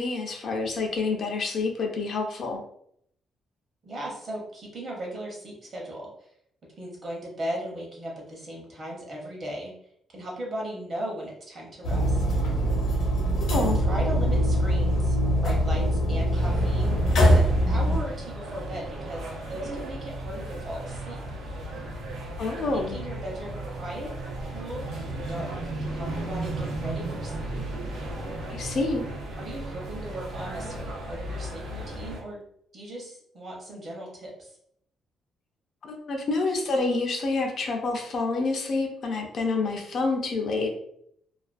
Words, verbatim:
As far as like getting better sleep would be helpful. Yeah, so keeping a regular sleep schedule, which means going to bed and waking up at the same times every day, can help your body know when it's time to rest. Try to Oh, limit screens, bright lights, and caffeine an hour or two before bed because those can make it harder to fall asleep. oh, Making your bedroom quiet, cool, and dark can help your body get ready for sleep. I see. Are you hoping to work on a certain part of your sleep routine, or do you just want some general tips? Well, I've noticed that I usually have trouble falling asleep when I've been on my phone too late.